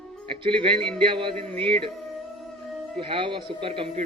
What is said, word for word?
Actually, when India was in need to have a supercomputer,